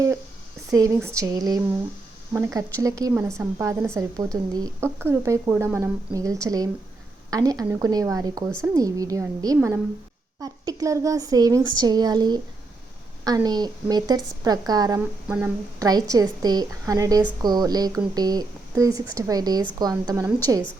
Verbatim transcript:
Savings చేయలేము, మన ఖర్చులకి మన సంపాదన సరిపోతుంది, ఒక్క రూపాయి కూడా మనం మిగిల్చలేం అని అనుకునే వారి కోసం ఈ వీడియో అండి. మనం పర్టికులర్గా సేవింగ్స్ చేయాలి అనే మెథడ్స్ ప్రకారం మనం ట్రై చేస్తే హండ్రెడ్ డేస్కో లేకుంటే త్రీ సిక్స్టీ ఫైవ్ డేస్కో అంత మనం చేసుకో